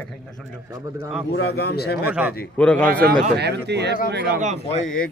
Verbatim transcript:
पूरा गांव सहमत है जी, पूरा गांव सहमत है।